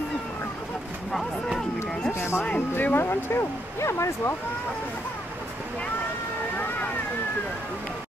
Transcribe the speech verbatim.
Awesome. That's fine. Do you want one too? Yeah, might as well.